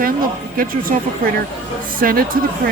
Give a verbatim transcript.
Send the, get yourself a printer, send it to the printer.